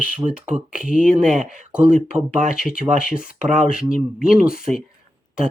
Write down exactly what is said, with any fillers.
швидко кине, коли побачить ваші справжні мінуси